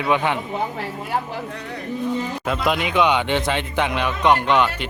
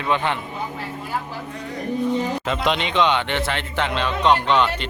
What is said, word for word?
บ่ท่านครับตอนนี้ก็เดินสายติดตั้งแล้วกล้องก็ติด